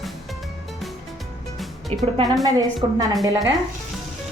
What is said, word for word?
ఇప్పుడు పెనం మీద వేసుకుంటున్నానండి ఇలాగా.